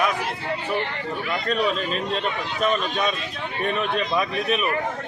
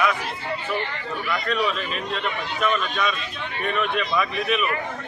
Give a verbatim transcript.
ખાસ રાખેલો અને એની અંદર પંચાવન હજાર બહેનો જે ભાગ લીધેલો